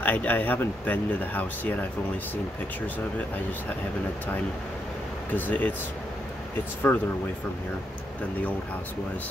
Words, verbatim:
I, I haven't been to the house yet. I've only seen pictures of it. I just ha haven't had time because it's it's further away from here than the old house was.